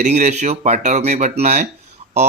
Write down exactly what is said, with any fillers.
sharing ratio पार्टनरों में बंटना है